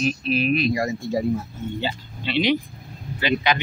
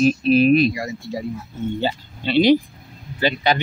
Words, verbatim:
tinggalin tiga puluh lima. Iya. Yang ini dari tadi